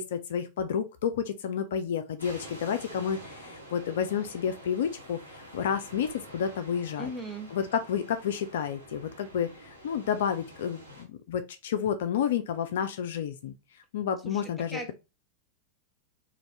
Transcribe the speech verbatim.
своих подруг, кто хочет со мной поехать. Девочки, давайте-ка мы вот возьмем себе в привычку раз в месяц куда-то выезжать. Мгм. Вот как вы, как вы считаете, вот как бы, ну, добавить э, вот ч- чего-то новенького в нашу жизнь. Ну, ба- Слушай, можно так даже, я